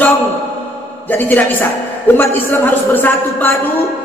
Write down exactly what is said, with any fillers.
dong. Jadi tidak bisa. Umat Islam harus bersatu padu